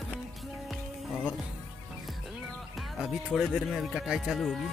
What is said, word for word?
और अभी थोड़ी देर में अभी कटाई चालू होगी।